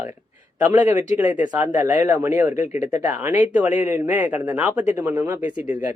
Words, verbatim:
தமிழக வெற்றி கழகத்தை சார்ந்த லயோலா மணி அவர்கள் கிட்டத்தட்ட அனைத்து வலைகளிலுமே கடந்த நாற்பத்தி எட்டு மணி நேரமா பேசிட்டு இருக்காரு.